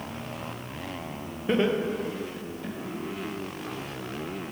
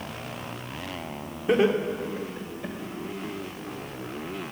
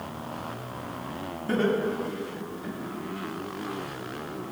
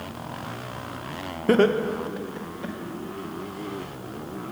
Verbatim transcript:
(no speech)